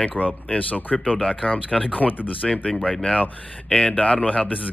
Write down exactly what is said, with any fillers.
bankrupt. And so crypto dot com is kind of going through the same thing right now. And I don't know how this is